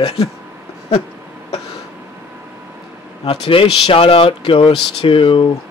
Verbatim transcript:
Now today's shout out goes to